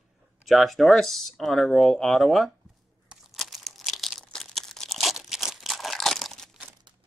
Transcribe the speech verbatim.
Josh Norris, honor roll, Ottawa.